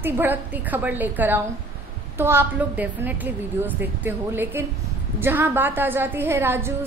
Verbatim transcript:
भड़कती भड़कती खबर लेकर आऊं तो आप लोग डेफिनेटली वीडियोस देखते हो, लेकिन जहां बात आ जाती है राजू